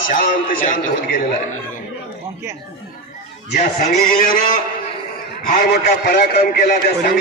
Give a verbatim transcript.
शांत शांत होत गेलेला आहे. ज्या सांगली जिल्ह्यानं फार मोठा पराक्रम केला त्या